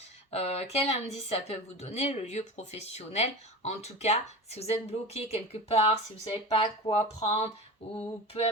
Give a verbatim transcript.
Euh, quel indice ça peut vous donner? Le lieu professionnel. En tout cas, si vous êtes bloqué quelque part, si vous ne savez pas quoi prendre, ou peu